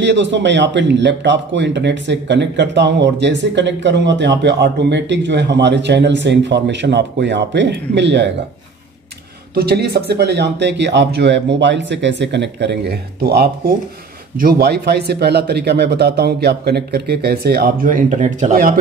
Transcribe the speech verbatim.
ये दोस्तों मैं यहाँ पे लैपटॉप को इंटरनेट से कनेक्ट करता हूँ और जैसे कनेक्ट करूंगा तो यहाँ पे ऑटोमेटिक जो है हमारे चैनल से इंफॉर्मेशन आपको यहाँ पे मिल जाएगा। तो चलिए सबसे पहले जानते हैं कि आप जो है मोबाइल से कैसे कनेक्ट करेंगे। तो आपको जो वाईफाई से पहला तरीका मैं बताता हूँ कि आप कनेक्ट करके कैसे आप जो है इंटरनेट चला।